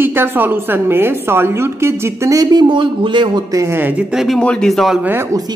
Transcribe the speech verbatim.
litre solution में solute के जितने भी मोल घुले होते हैं, जितने भी मोल डिसॉल्व है, उसी